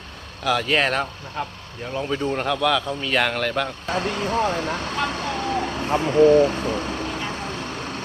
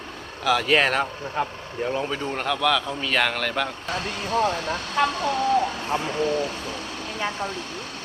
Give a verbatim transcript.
อ่าแย่แล้วนะครับเดี๋ยวลองไปดูนะครับว่าเขามียางอะไรบ้างอันนี้ยี่ห้ออะไรนะคัมโฮคัมโฮเป็นยางเกาหลี